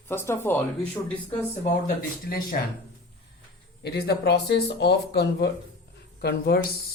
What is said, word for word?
First of all, we should discuss about the distillation. It is the process of conver- converse